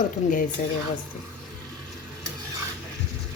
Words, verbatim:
परतून घ्यायचं व्यवस्थित.